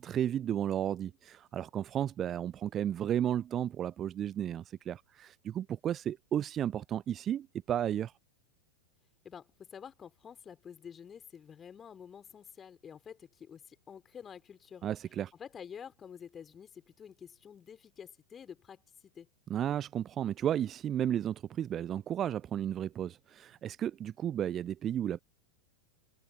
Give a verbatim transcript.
très vite devant leur ordi. Alors qu'en France, bah, on prend quand même vraiment le temps pour la pause déjeuner, hein, c'est clair. Du coup, pourquoi c'est aussi important ici et pas ailleurs? Eh ben, faut savoir qu'en France, la pause déjeuner, c'est vraiment un moment social et en fait qui est aussi ancré dans la culture. Ah, c'est clair. En fait, ailleurs, comme aux États-Unis, c'est plutôt une question d'efficacité et de praticité. Ah, je comprends. Mais tu vois, ici, même les entreprises, bah, elles encouragent à prendre une vraie pause. Est-ce que, du coup, bah, il y a des pays où la